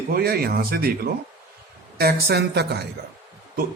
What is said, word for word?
देखो या यहां से देख लो एक्स एन तक आएगा, तो